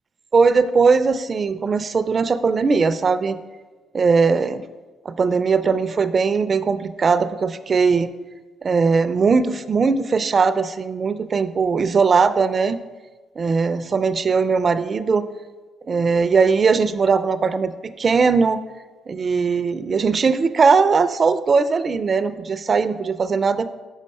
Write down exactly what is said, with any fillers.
Foi depois, assim, começou durante a pandemia, sabe? É, a pandemia para mim foi bem, bem complicada porque eu fiquei é, muito, muito fechada, assim, muito tempo isolada, né? É, somente eu e meu marido. É, e aí a gente morava num apartamento pequeno e, e a gente tinha que ficar só os dois ali, né? Não podia sair, não podia fazer nada.